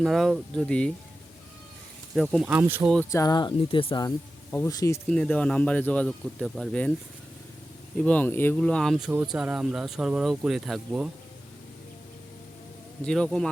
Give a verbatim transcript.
আপনারাও যদি এরকম আমসহ চারা নিতে চান অবশ্যই স্ক্রিনে দেওয়া নাম্বারে যোগাযোগ করতে পারবেন এবং এগুলো আমসহ চারা আমরা সরবরাহ করে থাকব। যেরকম